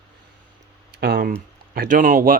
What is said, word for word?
Um, I don't know what